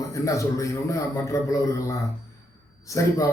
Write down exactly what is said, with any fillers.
என்ன சொல்கிறீங்கன்னா மற்ற புலவர்கள்லாம் சரிப்பா